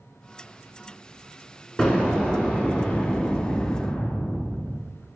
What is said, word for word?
(no speech)